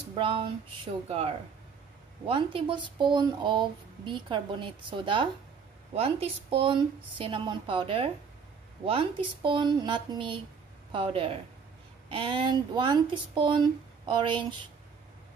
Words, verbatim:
brown sugar, one tablespoon of bicarbonate soda, one teaspoon cinnamon powder, one teaspoon nutmeg powder, and one teaspoon orange